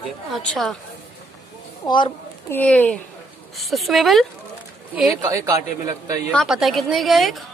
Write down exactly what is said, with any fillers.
अच्छा, और ये स्विवेल एक, एक कांटे में लगता है ये। हाँ पता है कितने का एक।